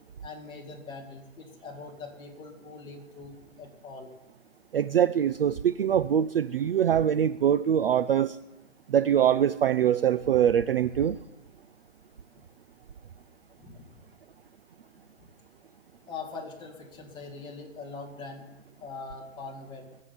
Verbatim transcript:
and major battles. It's about the people who live through it all. Exactly. So, speaking of books, do you have any go to authors that you always find yourself uh, returning to? Uh, for historical fictions, I really uh, love Grant uh, Cornwell.